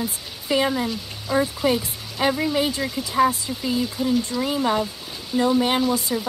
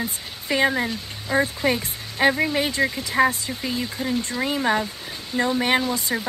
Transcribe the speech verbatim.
famine, earthquakes, every major catastrophe you couldn't dream of. No man will survive.